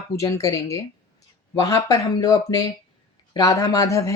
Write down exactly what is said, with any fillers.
पूजन करेंगे। वहाँ पर हम लोग अपने राधा माधव